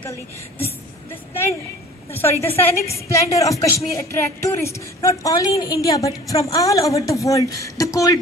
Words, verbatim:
The, the, splend, sorry, the scenic splendor of Kashmir attract tourists not only in India but from all over the world. The cold